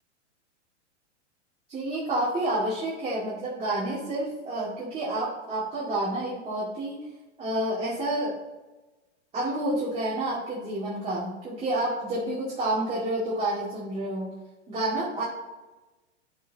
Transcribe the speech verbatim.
जी, ये काफ़ी आवश्यक है मतलब गाने सिर्फ़ अ, क्योंकि आप आपका गाना एक बहुत ही अ, ऐसा अंग हो चुका है ना आपके जीवन का, क्योंकि आप जब भी कुछ काम कर रहे हो तो गाने सुन रहे हो। गाना